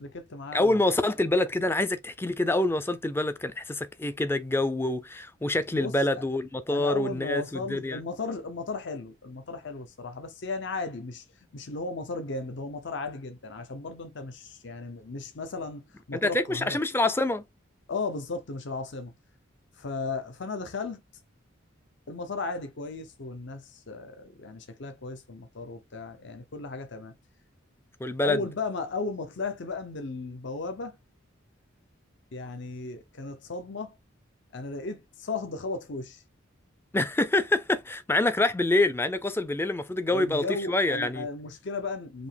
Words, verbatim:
ركبت اول معاه. ما وصلت البلد كده انا عايزك تحكي لي كده، اول ما وصلت البلد كان احساسك ايه كده؟ الجو و- وشكل بص، البلد انا والمطار اول ما والناس وصلت والدنيا. المطار، المطار حلو، المطار حلو الصراحه، بس يعني عادي، مش مش اللي هو مطار جامد، هو مطار عادي جدا، عشان برضو انت مش يعني مش مثلا انت مطار هتلاقيك مش عشان القاهره. مش في العاصمة. اه بالظبط، مش العاصمه. ف... فانا دخلت المطار عادي كويس، والناس آه، يعني شكلها كويس في المطار وبتاع، يعني كل حاجه تمام. اول والبلد. بقى ما اول ما طلعت بقى من البوابه، يعني كانت صدمه. انا لقيت صهد خبط في وشي. مع انك رايح بالليل، مع انك واصل بالليل، المفروض الجو يبقى لطيف الجو شوية ال- يعني. المشكله بقى